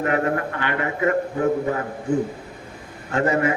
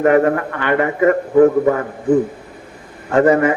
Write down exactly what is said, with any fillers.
ಅದನ್ನ ಆಡಾಕ ಹೋಗಬಾರ್ದು. ಅದನ್ನ